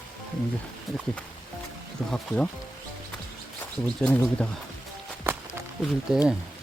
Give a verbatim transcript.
이제 이렇게 들어갔고요. 두 번째는 여기다가 꽂을 때